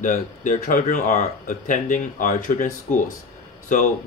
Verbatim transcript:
the their children are attending our children's schools. So